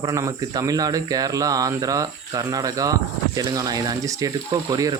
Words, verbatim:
அப்புறம் நமக்கு தமிழ்நாடு, கேரளா, ஆந்திரா, கர்நாடகா, தெலுங்கானா இது அஞ்சு ஸ்டேட்டுக்கும் கொரியர்